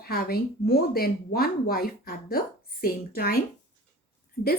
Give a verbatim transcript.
having more than one wife at the same time.